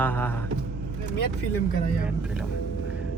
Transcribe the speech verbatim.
હા હા મેં જ ફિલ્મ કરાવી.